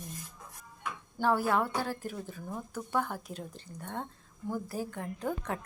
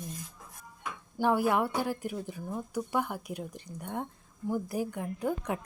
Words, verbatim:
ನಾವು ಯಾವ ಥರ ತಿರುವಿದ್ರೂ ತುಪ್ಪ ಹಾಕಿರೋದ್ರಿಂದ ಮುದ್ದೆ ಗಂಟು ಕಟ್